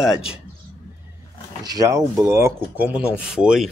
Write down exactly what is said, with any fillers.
Já o bloco, como não foi